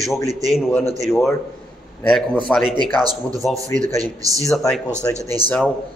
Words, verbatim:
jogo ele tem no ano anterior, né? Como eu falei, tem casos como o do Valfrido que a gente precisa estar em constante atenção.